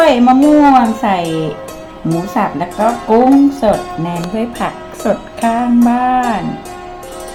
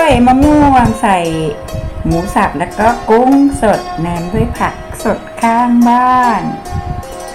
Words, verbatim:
ด้วยมะม่วงใส่หมูสับแล้วก็กุ้งสดแหนมด้วยผักสดข้างบ้าน